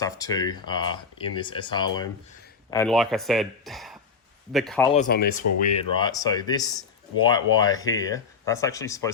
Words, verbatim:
stuff too uh, in this S R loom. And like I said, the colors on this were weird, right? So this white wire here, that's actually supposed